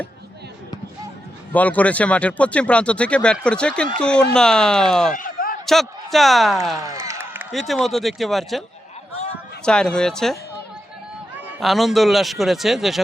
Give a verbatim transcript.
বল করেছে মাঠের পশ্চিম প্রান্ত থেকে, ব্যাট করেছে কিন্তু না, ছক্কা। ইতিমধ্যে দেখতে পাচ্ছেন চার হয়েছে। আনন্দ উল্লাস করেছে যেসব